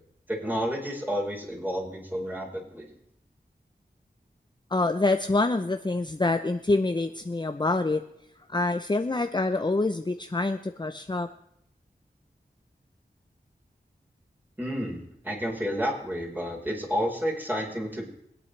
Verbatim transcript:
Technology is always evolving so rapidly. Uh, that's one of the things that intimidates me about it. I feel like I'd always be trying to catch up. Hmm, I can feel that way, but it's also exciting to